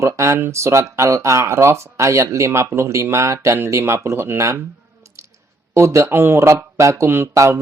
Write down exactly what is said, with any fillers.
Quran Surat Al-A'raf ayat lima puluh lima dan lima puluh enam. Ud'u rabbakum